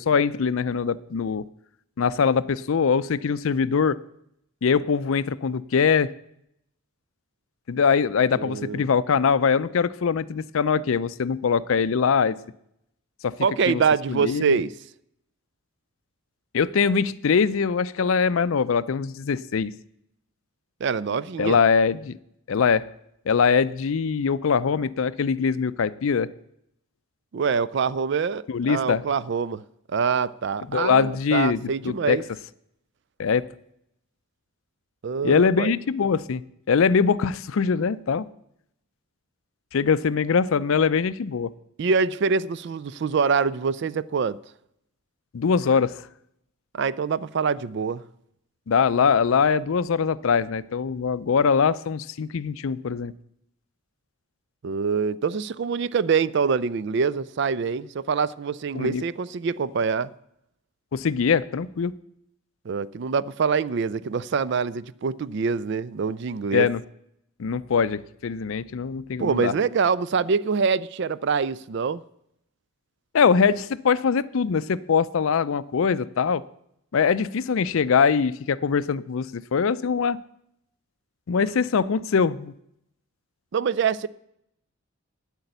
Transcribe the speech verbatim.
só entra ali na reunião da, no, na sala da pessoa, ou você cria um servidor e aí o povo entra quando quer. Entendeu? Aí, aí dá pra você privar o canal, vai, eu não quero que fulano entre nesse canal aqui, aí você não coloca ele lá, aí você só fica Qual que é a aqui você idade de escolher. vocês? Eu tenho vinte e três e eu acho que ela é mais nova, ela tem uns dezesseis. Era novinha. Ela é de, ela é, ela é de Oklahoma, então é aquele inglês meio caipira, Ué, Oklahoma é... Ah, sulista, Oklahoma. Ah, tá. do Ah, lado tá, de, sei do demais. Texas. É, e ela Ah, é bem gente boa, assim. Ela é meio boca suja, né, tal. Chega a ser meio engraçado, mas ela é bem gente boa. E a diferença do, su- do fuso horário de vocês é quanto? Duas horas. Ah, então dá pra falar de boa. Dá, lá, lá é duas horas atrás, né? Então agora lá são cinco e vinte e um, por exemplo. Ah, então você se comunica bem, então, na língua inglesa, sai bem. Se eu falasse com você em inglês, você ia Comunico. conseguir acompanhar. Consegui, é, tranquilo. Ah, aqui não dá pra falar inglês, aqui nossa análise é de português, né? Não de É, não, inglês. não pode aqui, felizmente, não, não tem, Pô, não mas dá. legal, não sabia que o Reddit era pra isso, não? É, o Reddit você pode fazer tudo, né? Você posta lá alguma coisa, tal. Mas é difícil alguém chegar e ficar conversando com você. Foi assim uma, uma exceção, aconteceu. Não, mas é,